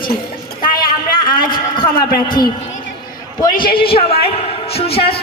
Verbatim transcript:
তাই আমরা আজ ক্ষমা প্রার্থী। পরিশেষে সবার সুস্বাস্থ্য